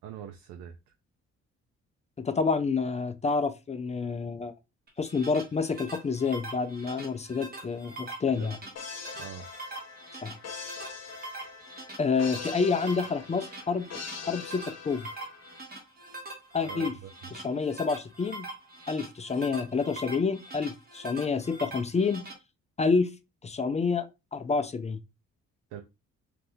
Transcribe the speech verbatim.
أنور السادات. انت طبعا آه، تعرف ان آه، حسني مبارك مسك الحكم ازاي بعد ما انور السادات آه، اغتال يعني. اه صح. آه، في اي عام دخلت مصر حرب حرب ستة اكتوبر؟ ألف وتسعمية وسبعة وستين، ألف وتسعمية وتلاتة وسبعين، ألف وتسعمية وستة وخمسين، ألف وتسعمية وأربعة وسبعين.